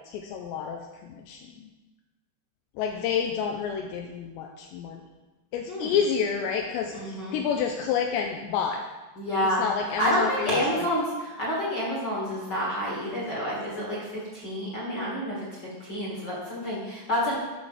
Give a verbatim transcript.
it takes a lot of commission. Like, they don't really give you much money. It's mm. easier, right? Because mm-hmm. people just click and buy. Yeah. It's not like Amazon. I don't think Amazon's, I don't think Amazon's is that high either, though. Is it like fifteen? I mean, I don't know if it's fifteen, so that's something, that's a